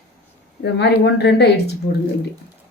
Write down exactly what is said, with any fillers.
இதை மாதிரி ஒன்று ரெண்டாக இடித்து போடுங்க இப்படி.